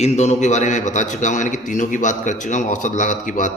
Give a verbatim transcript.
इन दोनों के बारे में बता चुका हूँ, यानी कि तीनों की बात कर चुका हूँ, औसत लागत की बात